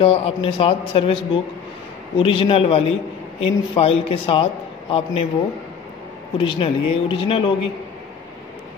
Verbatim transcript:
तो अपने साथ सर्विस बुक ओरिजिनल वाली इन फाइल के साथ आपने वो ओरिजिनल ये ओरिजिनल होगी